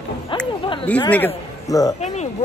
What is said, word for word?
These niggas, look.